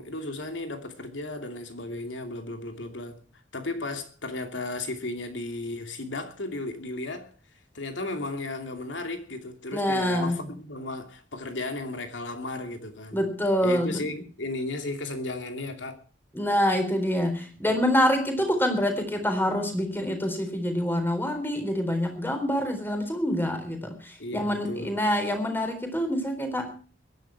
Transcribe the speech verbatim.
Aduh susah nih dapat kerja dan lain sebagainya bla bla bla bla bla. Tapi pas ternyata C V-nya di sidak tuh dili- dilihat ternyata memang ya nggak menarik gitu, terus nggak Nah, relevan sama pekerjaan yang mereka lamar gitu kan. Ya itu betul. sih ininya sih kesenjangannya ya Kak. Nah, itu dia. Dan menarik itu bukan berarti kita harus bikin itu C V jadi warna-warni, jadi banyak gambar dan segala macam, enggak gitu. Iya Yang men betul. nah, yang menarik itu misalnya kita